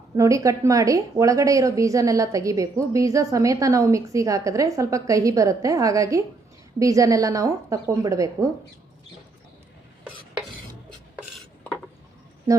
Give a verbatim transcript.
ನೋಡಿ ಕಟ್ ಮಾಡಿ ಒಳಗಡೆ ಇರೋ ಬೀಜನೆಲ್ಲ ತೆಗಿಬೇಕು. ಬೀಜ ಸಮೇತ ನಾವು ಮಿಕ್ಸಿಗೆ ಹಾಕಿದ್ರೆ ಸ್ವಲ್ಪ ಕಹಿ ಬರುತ್ತೆ, ಹಾಗಾಗಿ ಬೀಜನೆಲ್ಲ ನಾವು ತಕ್ಕೊಂಡ್ಬಿಡಬೇಕು.